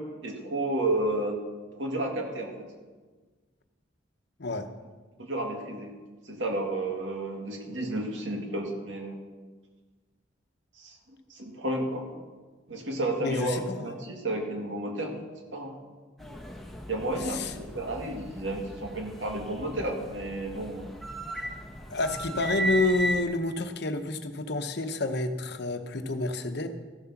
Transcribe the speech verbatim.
est trop, euh, trop dur à capter en fait, Ouais. trop dur à maîtriser. C'est ça alors euh, de ce qu'ils disent le souci des pilotes, mais c'est le problème quoi. Est-ce que ça va Mais je s'améliorer sais en pas. deux mille vingt-six avec les nouveaux moteurs? Je ne sais pas, hein. Il y a moyen. Ferrari, ils avaient- ils ont fait faire des bons moteurs, mais bon. À ce qui paraît, le, le moteur qui a le plus de potentiel, ça va être euh, plutôt Mercedes.